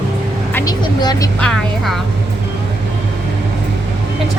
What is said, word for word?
อันนี้คือเนื้อดิบอายค่ะ